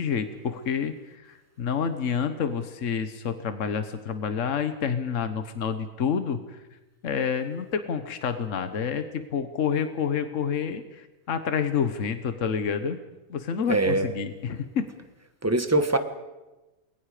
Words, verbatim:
jeito, porque não adianta você só trabalhar, só trabalhar e terminar no final de tudo, é, não ter conquistado nada. É tipo correr, correr, correr atrás do vento, tá ligado? Você não vai conseguir. Por isso que eu falo